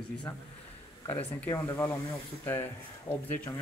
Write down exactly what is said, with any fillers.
zisă, care se încheie undeva la o mie opt sute optzeci